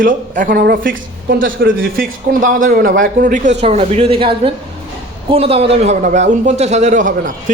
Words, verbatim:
ছিল, এখন আমরা ফিক্স পঞ্চাশ করে দিচ্ছি। ফিক্স কোনো দামাদামি হবে না ভাই, কোনো রিকোয়েস্ট হবে না, ভিডিও দেখে আসবেন, কোনো দামাদামি হবে না ভাই, উনপঞ্চাশ হাজারও হবে না।